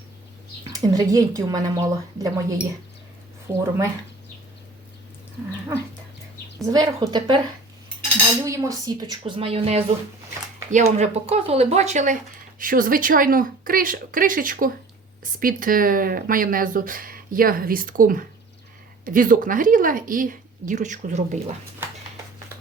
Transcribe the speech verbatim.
Інгредієнтів у мене мало для моєї форми. Зверху тепер малюємо сіточку з майонезу. Я вам вже показувала, бачили, що звичайну криш, кришечку з-під майонезу я гвіздком візок нагріла і дірочку зробила.